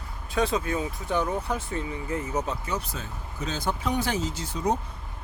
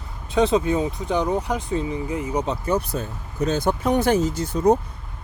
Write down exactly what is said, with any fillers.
최소 비용 투자로 할 수 있는 게 이거밖에 없어요. 그래서 평생 이 지수로